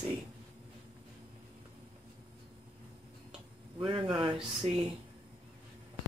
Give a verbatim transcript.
see. We're going to see